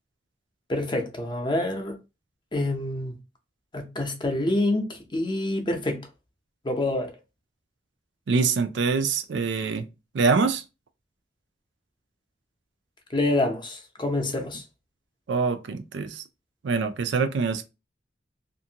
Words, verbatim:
Perfecto, a ver. em, Acá está el link y perfecto, lo puedo ver. Listo, entonces, eh, ¿le damos? Le damos, comencemos. Ok, entonces, bueno, ¿qué es lo que nos